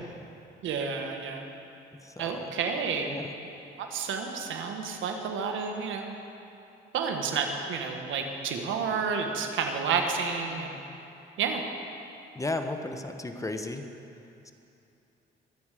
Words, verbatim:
Yeah, yeah. So, yeah. Okay. Awesome. Sounds like a lot of, you know, fun. It's not, you know, like too hard. It's kind of relaxing and yeah. Yeah, I'm hoping it's not too crazy.